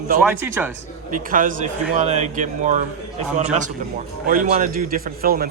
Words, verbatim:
So why teach us? Because if you want to get more, if you want to mess with it more, or you want to do different filaments.